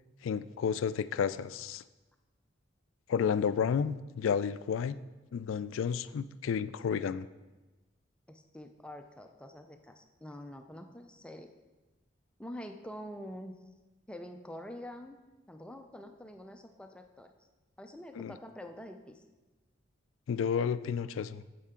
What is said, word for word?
en cosas de casas. Orlando Brown, Jalil White, Don Johnson, Kevin Corrigan. Steve Urkel, cosas de casa. No, no conozco la serie. Vamos a ir con Kevin Corrigan. Tampoco conozco ninguno de esos cuatro actores. A veces me tocan preguntas difíciles. Yo al pinochazo.